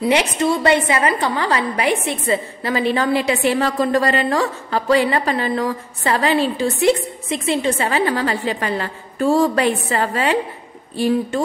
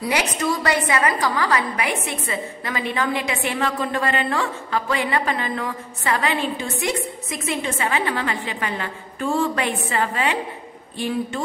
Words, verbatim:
Next two by seven, one by six. நம்ம denominator same கொண்டு வரணும். அப்போ என்ன பண்ணணும்? seven into six, six into seven நம்ம multiply பண்ணலாம். two by seven into